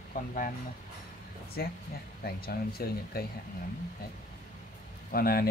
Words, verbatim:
con van Z nhé, dành cho em chơi những cây hạng ngắn đấy. Còn là